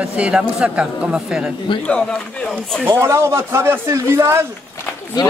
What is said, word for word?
C'est la moussaka qu'on va faire. Oui. Bon, là, on va traverser le village.